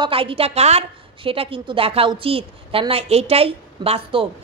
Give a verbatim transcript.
আইডিটা কার সেটা কিন্তু দেখা উচিত, কেননা এটাই বাস্তব।